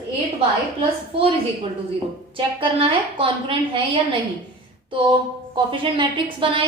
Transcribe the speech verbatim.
Eight Y plus four is equal to zero. Check करना है congruent है या नहीं। तो कोफिशिएंट मैट्रिक्स बनाए